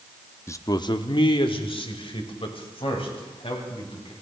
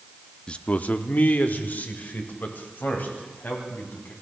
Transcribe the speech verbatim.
Dispose of me as you see fit, but first help me to get